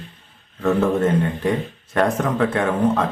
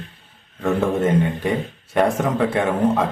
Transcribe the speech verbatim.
రెండవది ఏంటంటే శాస్త్రం ప్రకారము